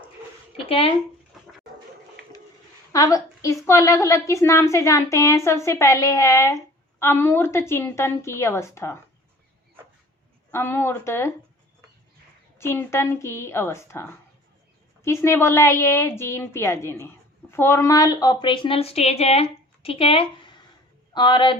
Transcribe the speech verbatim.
ठीक है। अब इसको अलग अलग किस नाम से जानते हैं? सबसे पहले है अमूर्त चिंतन की अवस्था, अमूर्त चिंतन की अवस्था। किसने बोला है ये? जीन पियाजे ने। फॉर्मल ऑपरेशनल स्टेज है, ठीक है। और